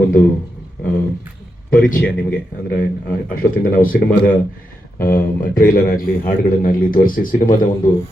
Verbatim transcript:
ಒಂದು ಪರಿಚಯ ನಿಮಗೆ ಅಂದರೆ ಅಷ್ಟೊತ್ತಿಂದ ನಾವು ಸಿನಿಮಾದ ಟ್ರೈಲರ್ ಆಗಲಿ ಹಾಡುಗಳನ್ನಾಗಲಿ ತೋರಿಸಿ ಸಿನಿಮಾದ ಒಂದು